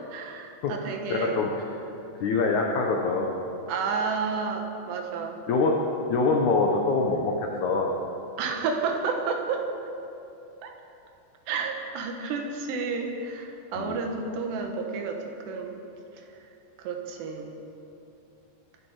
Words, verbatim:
다 내가 되게 좀 비위가 약하거든. 아 맞아. 요건 요건 먹어도 또 못 먹겠어. 아 그렇지. 음. 아무래도 운동은 먹기가 조금 그렇지.